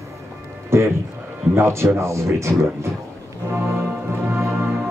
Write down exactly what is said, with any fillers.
der Nationalwitterland.